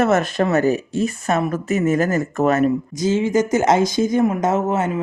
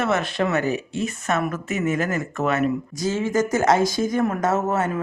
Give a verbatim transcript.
വർഷം വരെ ഈ സമൃദ്ധി നിലനിൽക്കുവാനും ജീവിതത്തിൽ ഐശ്വര്യമുണ്ടാകുവാനും